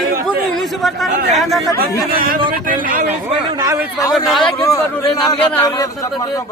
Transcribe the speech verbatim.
ಇಳಿಸಿ ಬರ್ತಾರೆ